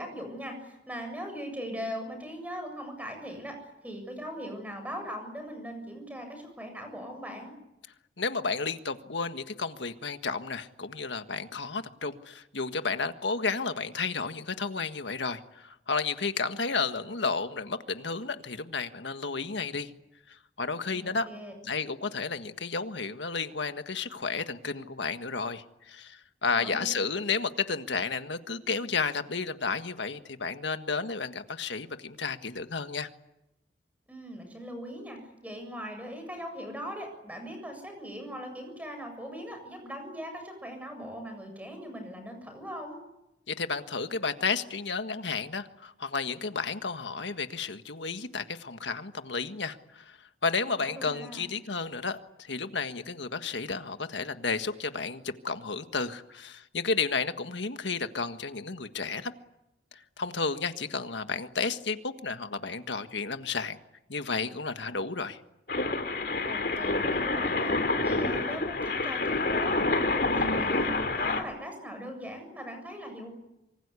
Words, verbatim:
áp dụng nha. Mà nếu duy trì đều mà trí nhớ vẫn không có cải thiện đó, thì có dấu hiệu nào báo động để mình nên kiểm tra cái sức khỏe não bộ không bạn? Nếu mà bạn liên tục quên những cái công việc quan trọng nè, cũng như là bạn khó tập trung, dù cho bạn đã cố gắng là bạn thay đổi những cái thói quen như vậy rồi, hoặc là nhiều khi cảm thấy là lẫn lộn rồi mất định hướng đó, thì lúc này bạn nên lưu ý ngay đi. Và đôi khi nữa đó, OK. đây cũng có thể là những cái dấu hiệu nó liên quan đến cái sức khỏe thần kinh của bạn nữa rồi. Và Đồng giả ý. sử nếu mà cái tình trạng này nó cứ kéo dài lặp đi lặp lại như vậy, thì bạn nên đến để bạn gặp bác sĩ và kiểm tra kỹ lưỡng hơn nha. Ừm, mình sẽ lưu ý nha. Vậy ngoài để ý các dấu hiệu đó đấy, bạn biết là xét nghiệm hoặc là kiểm tra nào phổ biến á, giúp đánh giá cái sức khỏe não bộ mà người trẻ như mình là nên thử không? Vậy thì bạn thử cái bài test trí nhớ ngắn hạn đó, hoặc là những cái bảng câu hỏi về cái sự chú ý tại cái phòng khám tâm lý nha. Và nếu mà bạn Có luôn cần chi ha. tiết hơn nữa đó, thì lúc này những cái người bác sĩ đó họ có thể là đề xuất cho bạn chụp cộng hưởng từ. Nhưng cái điều này nó cũng hiếm khi là cần cho những cái người trẻ lắm. Thông thường nha, chỉ cần là bạn test giấy bút nè, hoặc là bạn trò chuyện lâm sàng, như vậy cũng là đã đủ rồi. OK, mình hiểu rồi bạn ơi. Vậy, à, nếu muốn kiểm tra trí nhớ hoặc là tập trung tại nhà đó, có cái bài test nào đơn giản mà bạn thấy là hiệu